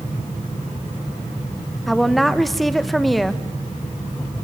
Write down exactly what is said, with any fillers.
I will not receive it from you.